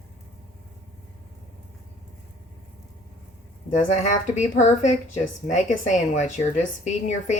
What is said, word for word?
Doesn't have to be perfect. Just make a sandwich. You're just feeding your family.